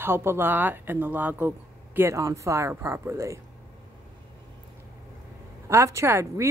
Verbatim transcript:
help a lot, and the log will get on fire properly. I've tried